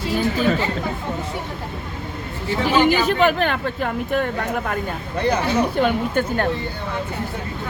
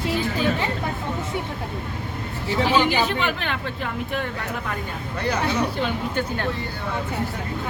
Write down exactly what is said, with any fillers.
Change করবেন but অবশ্যই ঢাকা দেবেন। ইংলিশে বলবেন আপনি, আমি তো বাংলা পারি না, বুঝতেছি না। আচ্ছা